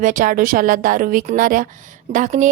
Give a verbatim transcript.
च्या आडोशाला दारू विकणाऱ्या ढाकणे